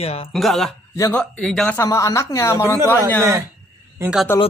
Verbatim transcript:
Iya. Enggak lah. Ya kok, jangan sama anaknya, ya, sama orang tuanya. Nih. Yang kata lo